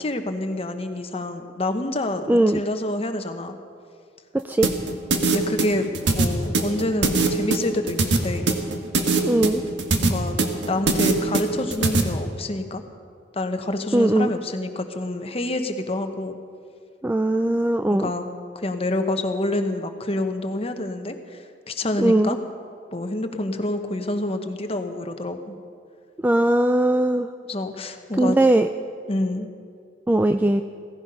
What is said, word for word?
피티를 받는 게 아닌 이상 나 혼자 응. 딜러서 해야 되잖아. 그치. 근데 그게 뭐 언제는 재밌을 때도 있는데 응. 막 나한테 가르쳐주는 게 없으니까 나를 가르쳐주는 응, 사람이 응. 없으니까 좀 해이해지기도 하고 아, 어. 뭔가 그냥 내려가서 원래는 막 근력 운동을 해야 되는데 귀찮으니까 응. 뭐 핸드폰 틀어놓고 유산소만 좀 뛰다 오고 이러더라고. 아, 그래서 뭔가 근데, 음. 어, 이게